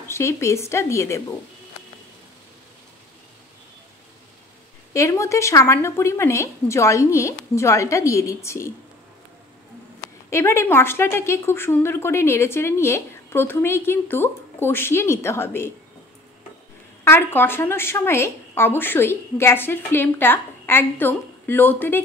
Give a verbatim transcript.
সেই পেস্টটা দিয়ে দেব। এর মধ্যে সামান্য পরিমাণে জল নিয়ে জলটা দিয়ে দিচ্ছি। এবার এই মশলাটাকে খুব সুন্দর করে নেড়েচেড়ে নিয়ে প্রথমেই কিন্তু কষিয়ে নিতে হবে। আর কষানোর সময়ে অবশ্যই গ্যাসের ফ্লেমটা একদম লোতে